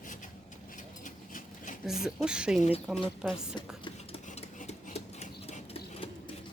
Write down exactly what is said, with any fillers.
З ошейниками песик.